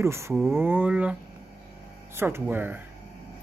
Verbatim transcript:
beautiful software.